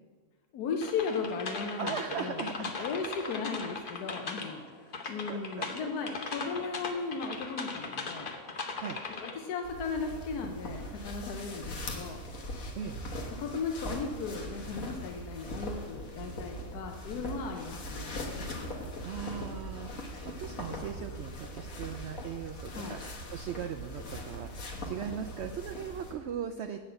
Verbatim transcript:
美味しいかどうかは言えないんですけど美味しくないんですけど、うん、でもまあ子供用に、まあ、男の子なので、はい、私は魚が好きなんで魚食べるんですけど、うん、子供にお肉で食べさせてあげたいんでお肉大体がっていうのはあります。ああ、確かに成長期にちょっと必要な栄養素とか、はい、欲しがるものとかは違いますから、その辺は工夫をされて